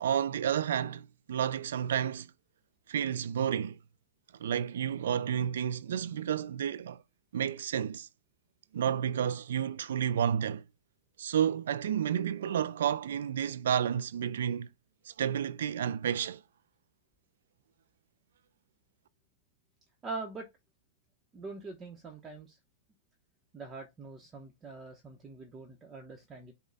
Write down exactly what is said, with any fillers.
On the other hand, logic sometimes feels boring, like you are doing things just because they make sense, not because you truly want them. So I think many people are caught in this balance between stability and passion. Uh, but don't you think sometimes the heart knows some uh, something we don't understand it?